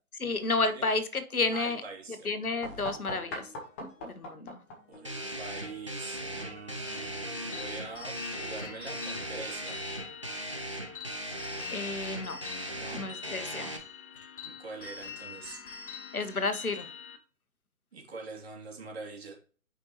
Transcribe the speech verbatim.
Sí, no, el país que Ah, el tiene que país, el tiene dos maravillas del mundo. el país. Mm, voy a jugármela con Grecia. Eh, no, no No. es Grecia, ¿Y cuál era entonces? es Brasil. ¿Y cuáles son las maravillas?